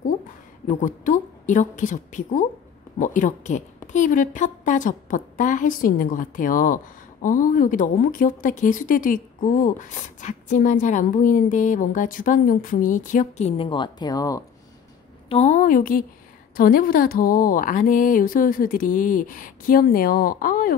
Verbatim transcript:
접고 요것도 이렇게 접히고 뭐 이렇게 테이블을 폈다 접었다 할 수 있는 것 같아요. 어, 여기 너무 귀엽다. 개수대도 있고 작지만 잘 안 보이는데 뭔가 주방용품이 귀엽게 있는 것 같아요. 어, 여기 전에보다 더 안에 요소 요소들이 귀엽네요. 아,